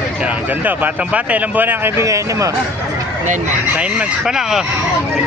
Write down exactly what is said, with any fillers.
Yan, ganda. Batang-bata. Ilang buwan ang ibigay mo? nine months. nine months pa lang, oh.